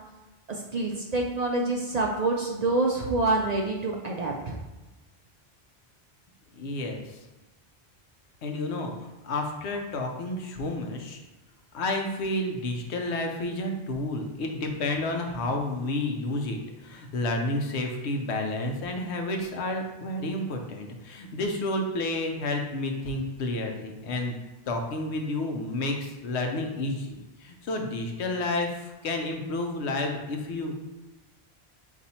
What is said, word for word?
skills. Technology supports those who are ready to adapt. Yes. And you know, after talking so much, I feel digital life is a tool. It depends on how we use it. Learning safety, balance, and habits are very important. This role play helped me think clearly, and talking with you makes learning easy. So digital life can improve life if you